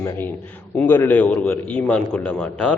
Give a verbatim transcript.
உங்களிலே ஒருவர் ஈமான் கொள்ள மாட்டார்,